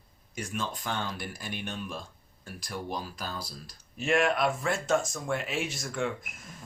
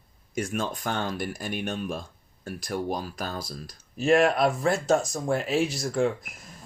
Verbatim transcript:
is not found in any number until one thousand. Yeah, I've read that somewhere ages ago.